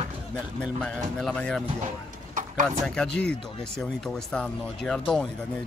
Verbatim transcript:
nel, nel, nella maniera migliore. Grazie anche a Gildo che si è unito quest'anno, Girardoni, Daniele